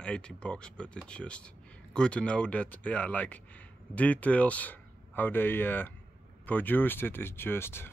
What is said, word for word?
eighty bucks, but it's just good to know that, yeah, like details, how they uh, produced it is just